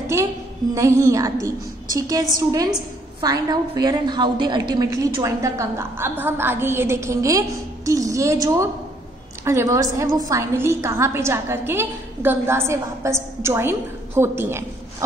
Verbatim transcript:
के नहीं आती। ठीक है students, find out where and how they ultimately join the Ganga. अब हम आगे ये देखेंगे कि ये जो रिवर्स है वो फाइनली कहाँ पे जाकर के गंगा से वापस ज्वाइन होती हैं।